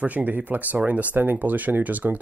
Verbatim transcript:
stretching the hip flexor in the standing position, you're just going